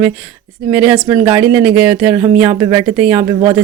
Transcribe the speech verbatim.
में। इसलिए मेरे हस्बैंड गाड़ी लेने गए थे और हम यहाँ पे बैठे थे। यहाँ पे बहुत